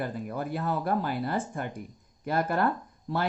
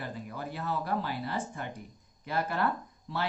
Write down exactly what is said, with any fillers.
कर देंगे और यहाँ होगा माइनस थर्टी। क्या करा,